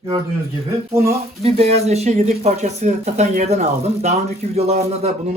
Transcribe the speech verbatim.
Gördüğünüz gibi. Bunu bir beyaz eşya yedek parçası satan yerden aldım. Daha önceki videolarımda da bunun